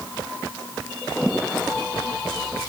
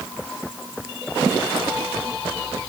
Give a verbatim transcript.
(no speech)